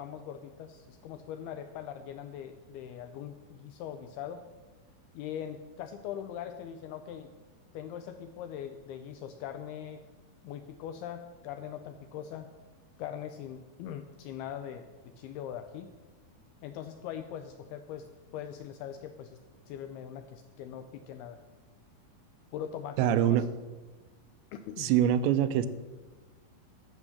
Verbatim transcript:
Vamos gorditas, es como si fuera una arepa, la rellenan de, de algún guiso o guisado. Y en casi todos los lugares te dicen, ok, tengo ese tipo de, de guisos, carne muy picosa, carne no tan picosa, carne sin, sin nada de, de chile o de ají. Entonces tú ahí puedes escoger, pues, puedes decirle, ¿sabes qué? Pues sírveme una que, que no pique nada. Puro tomate. Claro, una, sí, una cosa que es